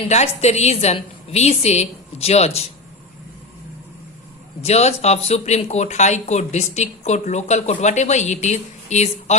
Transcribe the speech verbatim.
And that's the reason we say judge. Judge of Supreme Court, High Court, District Court, Local Court, whatever it is, is